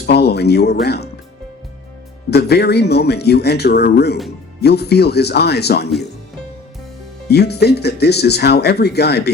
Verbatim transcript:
following you around. The very moment you enter a room, you'll feel his eyes on you. You'd think that this is how every guy